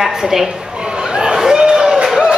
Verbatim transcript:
Rhapsody.